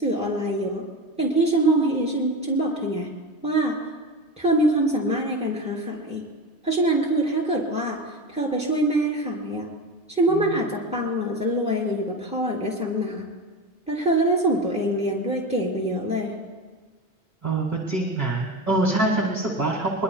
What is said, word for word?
สื่อออนไลน์เยอะอย่างที่ฉันมองเห็นฉันฉันบอกเธอไงว่าเธอมีความสามารถในการค้าขายเพราะฉะนั้นคือถ้าเกิดว่าเธอไปช่วยแม่ขายอ่ะฉันว่ามันอาจจะปังหรือจะรวยกว่าอยู่กับพ่ออยู่ด้วยซ้ำนะแล้วเธอก็ได้ส่งตัวเองเรียนด้วยเก๋กว่าเยอะเลย เออก็จริงนะเออใช่ฉันรู้สึกว่าถ้าคน